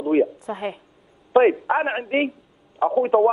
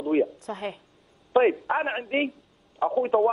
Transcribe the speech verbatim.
عضويه. صحيح. طيب انا عندي اخوي طوال